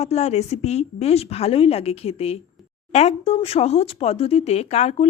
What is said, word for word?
পাতলা রেসিপি বেশ ভালোই লাগে খেতে। একদম সহজ পদ্ধতিতে কারকোল